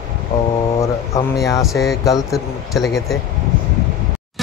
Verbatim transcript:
और हम यहाँ से गलत चले गए थे।